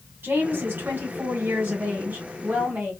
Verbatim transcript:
James is twenty-four years of age, well-made.